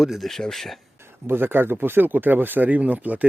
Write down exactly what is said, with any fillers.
Буде дешевше. Бо за кожну посилку треба все рівно платити.